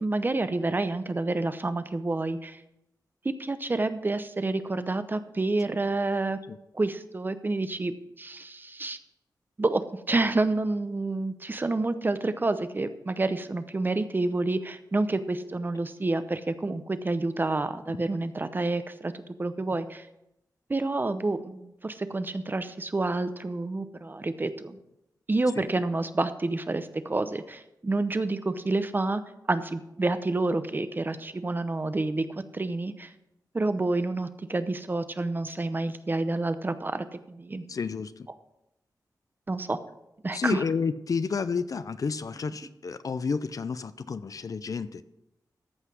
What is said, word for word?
Magari arriverai anche ad avere la fama che vuoi. Ti piacerebbe essere ricordata per Sì. eh, questo? E quindi dici: "Boh, cioè non non ci sono molte altre cose che magari sono più meritevoli, non che questo non lo sia, perché comunque ti aiuta ad avere un'entrata extra, tutto quello che vuoi. Però, boh, forse concentrarsi su altro, però ripeto, io Sì. perché non ho sbatti di fare 'ste cose, non giudico chi le fa, anzi beati loro che che raccimolano dei dei quattrini, però boh, in un'ottica di social non sai mai chi hai dall'altra parte, quindi Sì, giusto. boh, non so, ecco. Sì, e ti dico la verità, anche i social c è ovvio che ci hanno fatto conoscere gente.